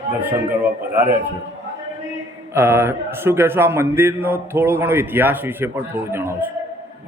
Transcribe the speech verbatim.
દર્શન કરવા પધાર્યા છે. શું કહેશો આ મંદિરનો થોડો ઘણો ઇતિહાસ વિશે પણ થોડું જણાવશો?